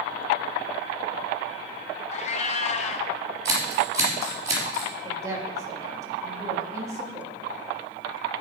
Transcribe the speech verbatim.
The devil said, "You are insupportable."